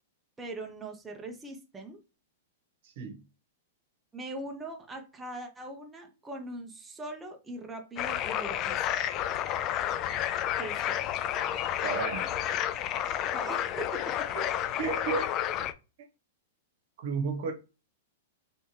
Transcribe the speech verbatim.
pero no se resisten, Sí. me uno a cada una con un solo y rápido eructicio. ¿Qué soy? Crujo con